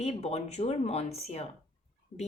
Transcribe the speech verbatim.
Bonjour, monsieur.